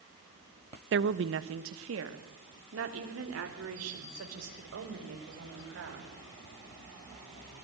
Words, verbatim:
There will be nothing to fear, not even an admiration such as could only make the woman proud.